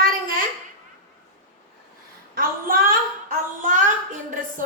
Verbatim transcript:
பாருங்க, அல்லாஹ் அல்லாஹ் என்று